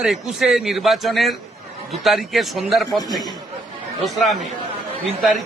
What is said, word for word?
একুশে নির্বাচনের দু তারিখের সন্ধ্যার পর থেকে দোসরা মে তিন তারিখ